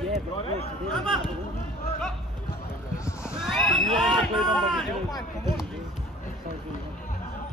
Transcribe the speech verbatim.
Yeah,